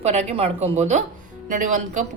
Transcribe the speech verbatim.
ಸೂಪರಾಗಿ ಮಾಡ್ಕೊಬೋದು ನೋಡಿ. ಒಂದು ಕಪ್